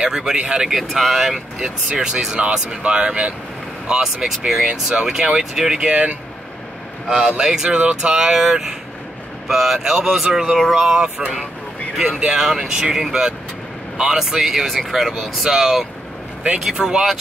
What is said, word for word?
Everybody had a good time. It seriously is an awesome environment, awesome experience. So we can't wait to do it again. Uh, legs are a little tired, but elbows are a little raw from getting down and shooting, but honestly, it was incredible. So thank you for watching.